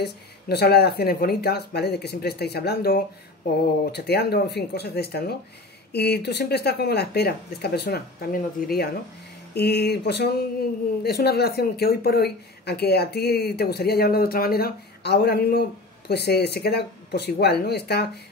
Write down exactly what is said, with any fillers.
Nos habla de acciones bonitas, ¿vale? De que siempre estáis hablando o chateando, en fin, cosas de estas, ¿no? Y tú siempre estás como a la espera de esta persona, también nos diría, ¿no? Y pues son, es una relación que hoy por hoy, aunque a ti te gustaría llevarlo de otra manera, ahora mismo pues se, se queda pues igual, ¿no? Está